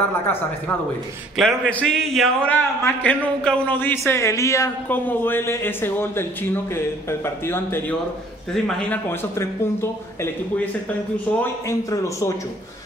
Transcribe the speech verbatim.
la casa, mi estimado Willy. Claro que sí, y ahora más que nunca uno dice, Elías, cómo duele ese gol del chino que el partido anterior. Usted se imagina con esos tres puntos, el equipo hubiese estado incluso hoy entre los ocho.